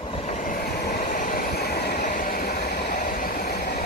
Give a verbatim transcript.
(no speech)